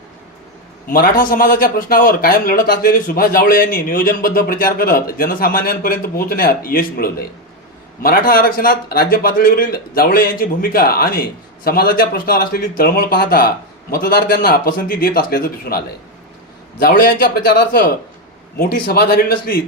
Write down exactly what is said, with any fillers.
मराठा समाजाच्या प्रश्नावर कायम लढत असलेले सुभाष जावळे यांनी नियोजनबद्ध प्रचार करत जनसामान्यांपर्यंत पोहोचण्यात यश मिळवले. मराठा आरक्षणात राज्य पातळीवरील जावळे यांची भूमिका आणि समाजाच्या प्रश्नावर असलेली तळमळ पाहता मतदार त्यांना पसंती देत असल्याचं दिसून आलंय. जावळे यांच्या प्रचारार्थ मोठी सभा झाली नसली